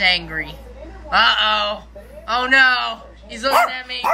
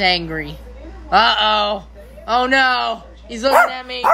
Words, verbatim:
angry. Uh-oh. Oh no. He's looking at me.